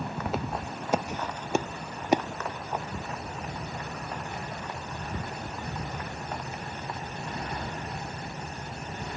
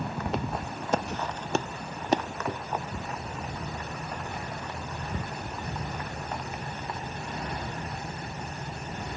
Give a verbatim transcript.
(no speech)